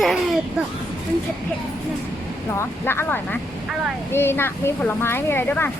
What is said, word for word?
แต่แบบมันเผ็ดๆนะหรอแล้วอร่อยไหมอร่อยมีนะมีผลไม้มีอะไรด้วยป่ะ